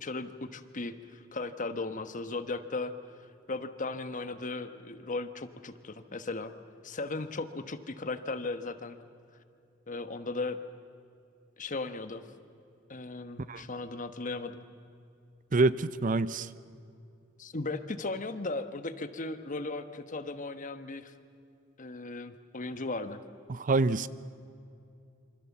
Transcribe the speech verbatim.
uçarı uçuk bir karakterde olması. Zodiac'ta Robert Downey'nin oynadığı rol çok uçuktur mesela. Seven çok uçuk bir karakterle zaten e, onda da şey oynuyordu. E, şu an adını hatırlayamadım. Brad Pitt mi, hangisi? Brad Pitt oynuyordu da burada kötü rolü, kötü adamı oynayan bir e, oyuncu vardı. Hangisi?